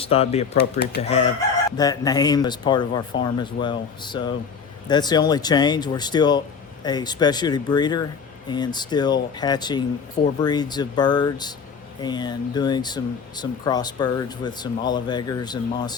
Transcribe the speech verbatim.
thought it'd be appropriate to have that name as part of our farm as well. So that's the only change. We're still a specialty breeder and still hatching four breeds of birds and doing some, some cross birds with some olive eggers and moss